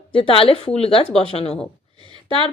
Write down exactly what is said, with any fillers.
যে তাহলে ফুল গাছ বসানো হোক। তার